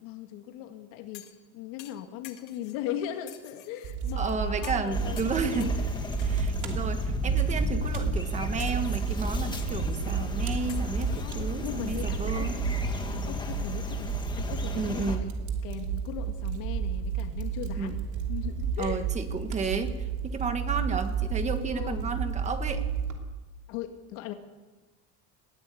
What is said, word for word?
Vâng, trứng cút lộn tại vì nó nhỏ quá mình không nhìn thấy. Ờ, với cả đúng rồi. Đúng rồi, em thích ăn trứng cút lộn kiểu xào me không? Mấy cái món là kiểu xào me, xào me của chú, me xào bơ. Ừ, ừ. Kèm cút lộn xào me này với cả nem chua rán. Ừ. Ờ, chị cũng thế. Nhưng cái món này ngon nhở? Chị thấy nhiều khi nó còn ngon hơn cả ốc ấy. Ôi, gọi là